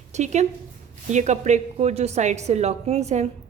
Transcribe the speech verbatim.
ठीक है। ये कपड़े को जो साइड से लॉकिंग्स हैं